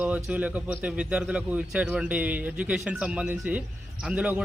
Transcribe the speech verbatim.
కావచ్చు, లేకపోతే విద్యార్థులకు ఇచ్చేటువంటి ఎడ్యుకేషన్ సంబంధించి అందులో కూడా